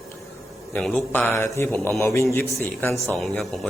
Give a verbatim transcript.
อย่างลูกปลาที่ผมเอามาวิ่งยี่สิบสี่ก้านสองเนี่ยผมก็